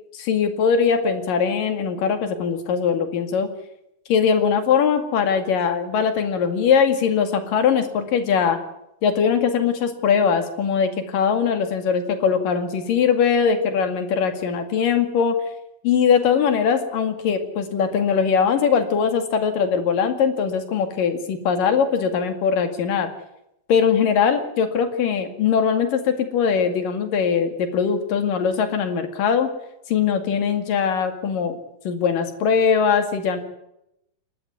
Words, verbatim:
Sí, yo podría pensar en, en un carro que se conduzca solo. Pienso que de alguna forma para allá va la tecnología y si lo sacaron es porque ya, ya tuvieron que hacer muchas pruebas, como de que cada uno de los sensores que colocaron sí sirve, de que realmente reacciona a tiempo. Y de todas maneras, aunque pues la tecnología avanza, igual tú vas a estar detrás del volante, entonces como que si pasa algo, pues yo también puedo reaccionar. Pero en general, yo creo que normalmente este tipo de, digamos, de, de productos no los sacan al mercado si no tienen ya como sus buenas pruebas y ya